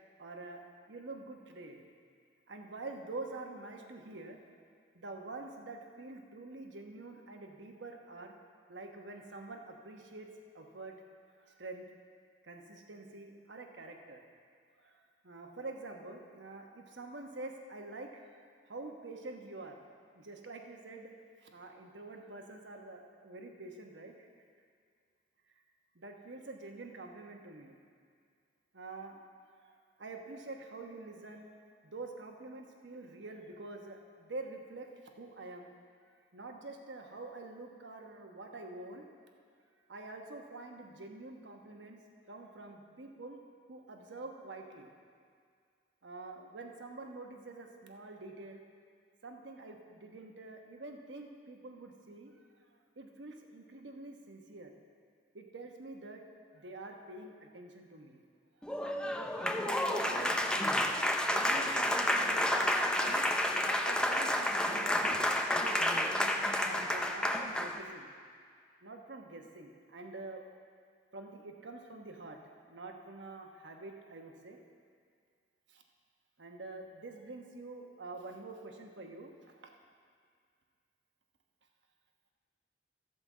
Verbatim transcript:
or uh, you look good today. And while those are nice to hear, the ones that feel truly genuine and deeper are like when someone appreciates effort, strength, consistency, or a character. Uh, for example, uh, if someone says, I like how patient you are, just like you said, uh, introvert persons are uh, very patient, right? That feels a genuine compliment to me. Uh, I appreciate how you listen. Those compliments feel real because uh, they reflect who I am, not just uh, how I look or what I own. I also find genuine compliments come from people who observe quietly. Uh, when someone notices a small detail, something I didn't uh, even think people would see, it feels incredibly sincere. It tells me that they are paying attention to me. Not from guessing, and uh, from the it comes from the heart, not from a habit, I would say. And uh, this brings you uh, one more question for you.